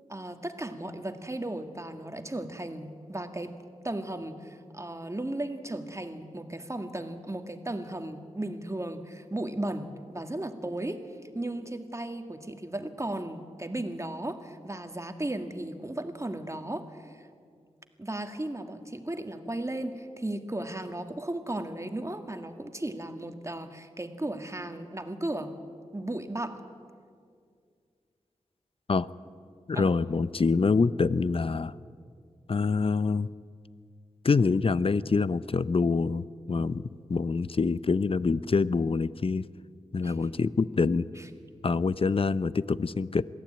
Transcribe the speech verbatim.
Ờ, tất cả mọi vật thay đổi và nó đã trở thành và cái tầng hầm ờ, lung linh trở thành một cái phòng tầng một cái tầng hầm bình thường, bụi bẩn và rất là tối. Nhưng trên tay của chị thì vẫn còn cái bình đó và giá tiền thì cũng vẫn còn ở đó. Và khi mà bọn chị quyết định là quay lên thì cửa hàng đó cũng không còn ở đấy nữa, mà nó cũng chỉ là một uh, cái cửa hàng đóng cửa, bụi bặm. Ờ, rồi bọn chị mới quyết định là à, cứ nghĩ rằng đây chỉ là một trò đùa mà bọn chị kiểu như là bị chơi bùa này kia, nên là bọn chị quyết định ờ, quay trở lên và tiếp tục đi xem kịch.